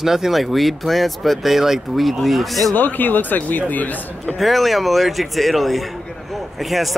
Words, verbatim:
Nothing like weed plants, but they like weed leaves. It low-key looks like weed leaves. Apparently I'm allergic to Italy. I can't stop.